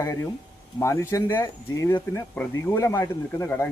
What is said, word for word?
സാഹചര്യവും മനുഷ്യന്റെ ജീവിതത്തിന് പ്രതികൂലമായിട്ട് നിൽക്കുന്ന ഘടകങ്ങൾ